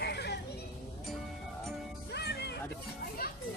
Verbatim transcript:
Adik.